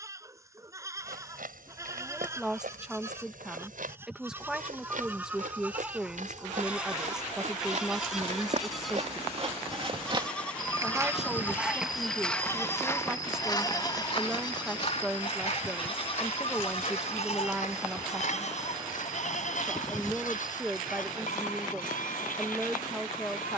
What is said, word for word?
And when at last the chance did come, it was quite in accordance with the experience of many others that it was not in the least expected. Her high-shouldered, slinking gait, with heels like a stranger, alone cracked bones like those, and figure ones which even the lion cannot tackle. And Mildred, cheered by the intervening bush and low telltale